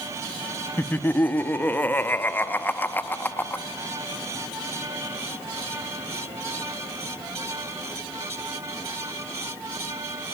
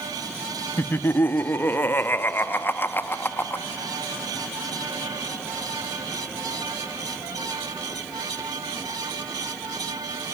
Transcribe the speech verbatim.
(no speech)